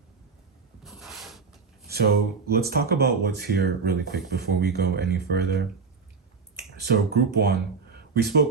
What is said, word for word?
So let's talk about what's here really quick before we go any further. So group one, we spoke